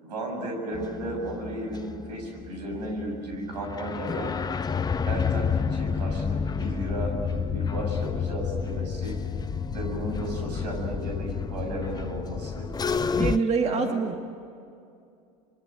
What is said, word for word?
Van Devleti'nde onların Facebook üzerinden yürüttüğü bir kampanyada her takipçiye karşılık bir lira bir bağış yapacağız demesi ve bunun da sosyal medyada itibariyle neden olması. Bir lirayı az mı